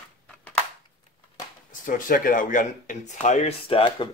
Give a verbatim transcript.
So check it out. We got an entire stack of